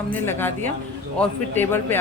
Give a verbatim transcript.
हमने लगा दिया और फिर टेबल पे